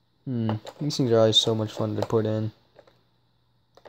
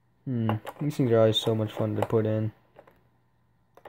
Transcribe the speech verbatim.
Hmm, these things are always so much fun to put in.